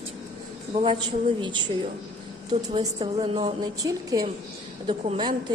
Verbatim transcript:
була чоловічою. Тут виставлено не тільки документи,